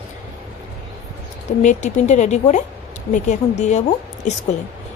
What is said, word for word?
তো মেয়ের টিফিনটা রেডি করে মেয়েকে এখন দিয়ে যাব স্কুলে।